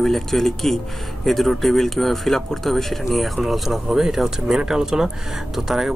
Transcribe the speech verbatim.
Table actually কি, এই দুটো টেবিল কিভাবে ফিল আপ করতে হবে সেটা নিয়ে এখন আলোচনা হবে। এটা হচ্ছে মেন একটা আলোচনা। তো তার আগে